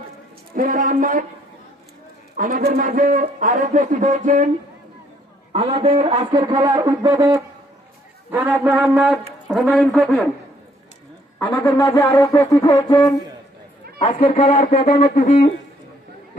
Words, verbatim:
আমাদের মাঝে আরো উপস্থিত হয়েছেন আমাদের আজকের খেলার উদ্বোধক জনাব মোহাম্মদ হুমায়ুন কবির। আমাদের মাঝে আরো উপস্থিত হয়েছেন আজকের খেলার প্রধান অতিথি